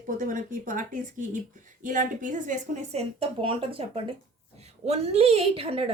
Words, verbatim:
లేకపోతే మనకి పార్టీస్కి ఇలాంటి పీసెస్ వేసుకునేస్తే ఎంత బాగుంటుందో చెప్పండి. Only eight hundred